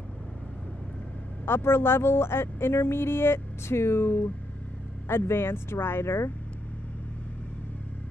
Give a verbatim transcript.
upper level at intermediate to advanced rider.